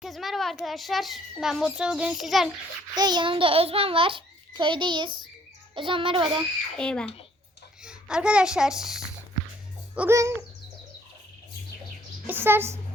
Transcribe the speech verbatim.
Herkese merhaba arkadaşlar. Ben Batu, bugün sizlerle de yanımda Özmen var. Köydeyiz. Özmen merhaba de. Merhaba. Arkadaşlar bugün istersen